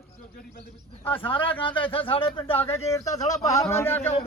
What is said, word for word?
ਆ ਸਾਰਾ ਗੰਦ ਇੱਥੇ ਸਾਡੇ ਪਿੰਡ ਆ ਕੇ ਘੇਰਤਾ ਸਾਲਾ ਬਾਹਰ ਨਾ ਜਾ ਕੇ